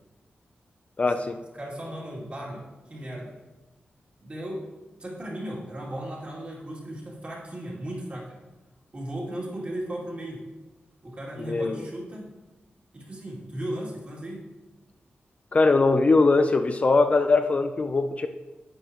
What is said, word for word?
Ah, sim. Os caras só mandam, bah, meu, que merda. Deu. Só que pra mim, meu, era uma bola na lateral do Godoy Cruz que ele chuta fraquinha, muito fraca. O Volpe não escondeu e ficava pro meio. O cara no rebote chuta. E tipo assim, tu viu o lance? O lance aí? Cara, eu não vi o lance, eu vi só a galera falando que o Volpe tinha